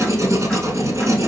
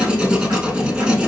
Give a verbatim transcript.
(no speech)